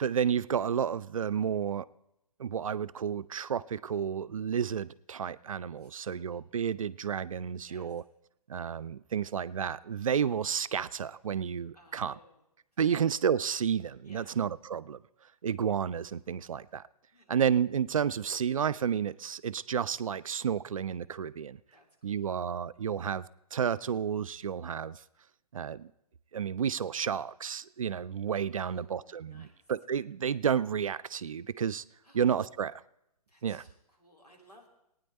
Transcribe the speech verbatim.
But then you've got a lot of the more what I would call tropical lizard type animals. So your bearded dragons, your um, things like that, they will scatter when you come. But you can still see them. That's not a problem. Iguanas and things like that. And then in terms of sea life, I mean, it's it's just like snorkeling in the Caribbean. You are you'll have turtles, you'll have uh, I mean, we saw sharks, you know, way down the bottom, but Nice. they they don't react to you because you're not a threat. Yeah. That's so cool. I love